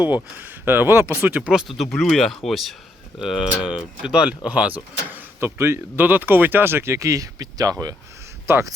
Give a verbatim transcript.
Вона, по суті, просто дублює ось педаль газу. Тобто додатковий тяжик, який підтягує. Так,